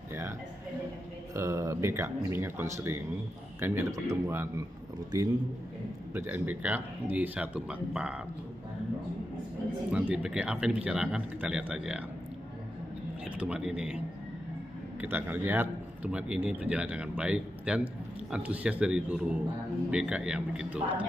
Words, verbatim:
ya. Uh, B K, bimbingan konseling. Kami ada pertemuan rutin belajar B K di seratus empat puluh empat. Nanti B K apa yang dibicarakan kita lihat aja di pertemuan ini. Kita akan lihat pertemuan ini berjalan dengan baik dan antusias dari guru B K yang begitu.